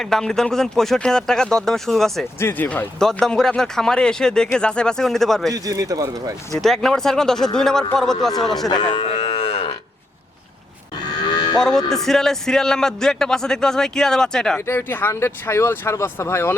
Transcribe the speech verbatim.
দাম নির্ধারণ করেছেন পঁয়ষট্টি হাজার টাকা, দরদামের সুযোগ আছে। জি জি ভাই, দরদাম করে আপনার খামারে এসে দেখে যাচাই বাছাই করে নিতে পারবে। জি জি নিতে পারবে ভাই। জি, তো এক নাম্বার স্যার কোন দশের দুই নাম্বার পরবর্তী বাচ্চা দশে দেখায়। পরবর্তী সিরিয়ালে সিরিয়াল নাম্বার দুই একটা বাচ্চা দেখতে পাচ্ছ ভাই, কি রাজা বাচ্চা এটা? এটা একটি হান্ড্রেড শাইওয়াল সার বাচ্চা ভাই।